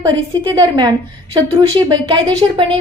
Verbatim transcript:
परिस्थिती दरम्यान शत्रूशी बेकायदेशीरपणे